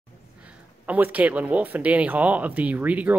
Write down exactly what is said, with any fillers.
I'm with Caitlin Wolf and Danny Hall of the Reedy Girls